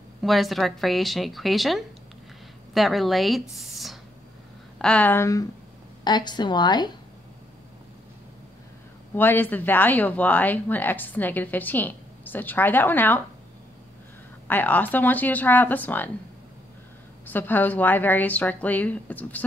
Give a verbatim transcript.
what is the direct variation equation that relates um, x and y? What is the value of y when x is negative fifteen? So try that one out. I also want you to try out this one. Suppose y varies directly.